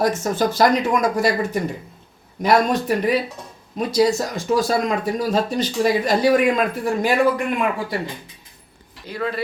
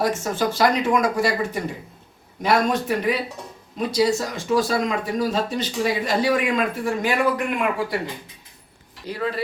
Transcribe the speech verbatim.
ಅದಕ್ಕೆ ಸ್ವಲ್ಪ ಸ್ವಲ್ಪ ಸಣ್ಣ ಇಟ್ಕೊಂಡು ಕುದಿಯಾಕೆ ಬಿಡ್ತೀನಿ ರೀ. ಮ್ಯಾಲೆ ಮುಚ್ತೀನಿ ರೀ, ಮುಚ್ಚಿ ಸ್ಟೋವ್ ಸಣ್ಣ ಮಾಡ್ತೀನಿ. ಒಂದು ಹತ್ತು ನಿಮಿಷ ಕುದಿಯಾಗಿಟ್ಟು ಅಲ್ಲಿವರೆಗೆ ಏನು ಮಾಡ್ತಿದ್ರೆ ಮೇಲೆ ಒಗ್ಗರಣೆ ಮಾಡ್ಕೊತೀನಿ ರೀ. ಈಗ ನೋಡಿರಿ